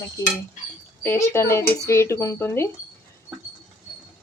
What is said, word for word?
మనకి టేస్ట్ అనేది స్వీట్గా ఉంటుంది.